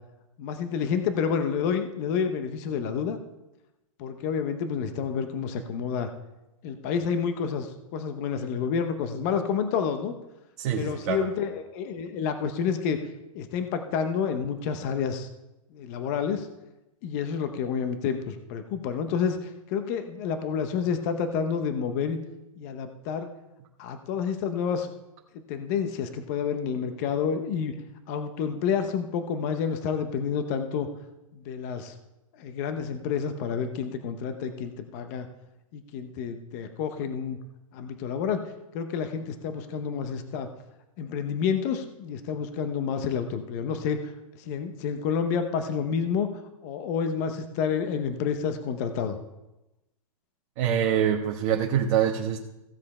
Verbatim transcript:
más inteligente, pero bueno, le doy, le doy el beneficio de la duda, porque obviamente pues necesitamos ver cómo se acomoda el país. Hay muy cosas, cosas buenas en el gobierno, cosas malas, como en todos, ¿no? Sí, sí, Pero sí, sí, claro. ahorita eh, eh, la cuestión es que está impactando en muchas áreas eh, laborales y eso es lo que obviamente pues preocupa, ¿no? Entonces, creo que la población se está tratando de mover y adaptar a todas estas nuevas eh, tendencias que puede haber en el mercado y autoemplearse un poco más, ya no estar dependiendo tanto de las eh, grandes empresas para ver quién te contrata y quién te paga y quién te, te acoge en un ámbito laboral. Creo que la gente está buscando más esta emprendimientos y está buscando más el autoempleo. No sé si en, si en Colombia pasa lo mismo o, o es más estar en, en empresas contratado. Eh, pues fíjate que ahorita de hecho se,